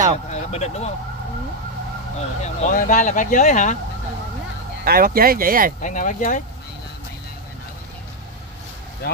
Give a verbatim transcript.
Đâu? Bình Định đúng không? Ừ. Còn đây là bác giới hả? Ai bắt giới vậy rồi? Thằng nào bắt giới?